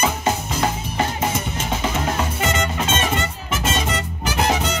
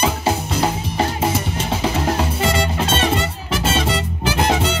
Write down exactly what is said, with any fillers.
(no speech)